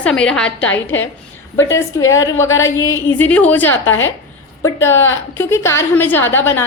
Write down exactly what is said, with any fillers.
सा मेरा हाथ टाइट है, बट स्क्वायर वगैरह ये इजीली हो जाता है। बट uh, क्योंकि कार हमें ज़्यादा बना